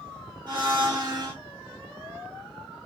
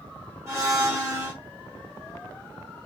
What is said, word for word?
(no speech)